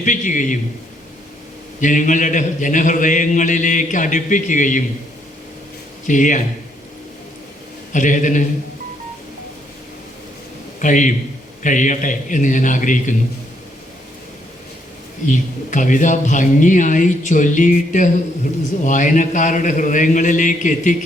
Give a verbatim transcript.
അടുപ്പിക്കുകയും ജനങ്ങളുടെ ജനഹൃദയങ്ങളിലേക്ക് അടുപ്പിക്കുകയും ചെയ്യാൻ അദ്ദേഹത്തിന് കഴിയും കഴിയട്ടെ എന്ന് ഞാൻ ആഗ്രഹിക്കുന്നു. ഈ കവിത ഭംഗിയായി ചൊല്ലിയിട്ട് വായനക്കാരുടെ ഹൃദയങ്ങളിലേക്ക് എത്തിക്കുക